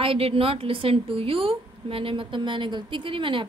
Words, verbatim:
I did not listen to you, मैंने मतलब मैंने गलती करी, मैंने